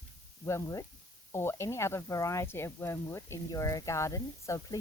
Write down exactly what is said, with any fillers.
wormwood or any other variety of wormwood in your garden. So please